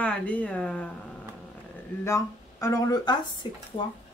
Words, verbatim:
aller euh, là. Alors le As, c'est quoi?